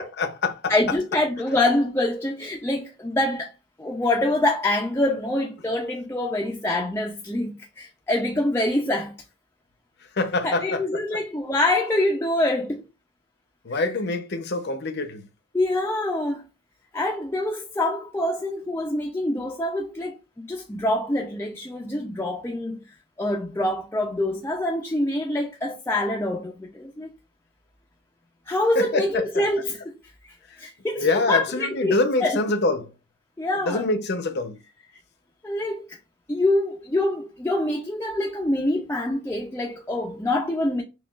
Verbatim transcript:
I just had one question, like that. Whatever the anger, no, it turned into a very sadness. Like I become very sad. And it was just like, why do you do it? Why to make things so complicated? Yeah. And there was some person who was making dosa with like just droplet, like she was just dropping uh, drop drop dosas, and she made like a salad out of it. It's like, how is it making sense? It's Yeah, not absolutely. It making doesn't make sense sense. at all. It doesn't Yeah. make sense at all. Like you you're you're making them like a mini pancake, like, oh, not even mini.